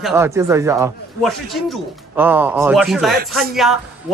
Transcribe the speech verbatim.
啊，介绍一下啊，我是金主啊啊，我是来参加我。